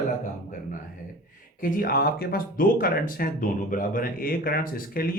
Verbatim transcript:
वाला काम करना है कि जी आपके पास दो करंट्स हैं, दोनों बराबर हैं। एक करंट्स इसके लिए